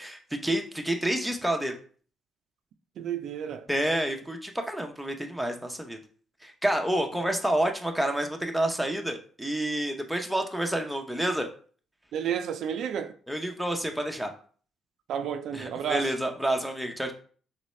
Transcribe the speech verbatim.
Fiquei, fiquei três dias com o carro dele. Que doideira. É, e curti pra caramba, aproveitei demais, nossa vida. Cara, ô, a conversa tá ótima, cara, mas vou ter que dar uma saída e depois a gente volta a conversar de novo, beleza? Beleza, você me liga? Eu ligo pra você, pode deixar. Tá bom, então. Um abraço. Beleza, abraço, amigo. Tchau, tchau.